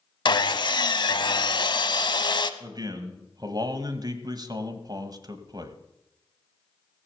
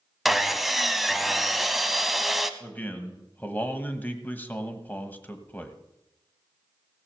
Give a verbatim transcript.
Again, a long and deeply solemn pause took place.